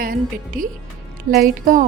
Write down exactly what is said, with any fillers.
pan పెట్టి లైట్గా